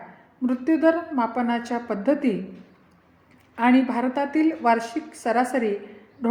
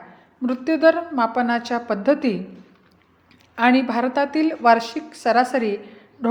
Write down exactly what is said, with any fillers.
मृत्यूदर मापनाच्या पद्धती आणि भारतातील वार्षिक सरासरी